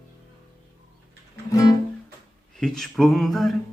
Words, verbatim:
Hiç bunları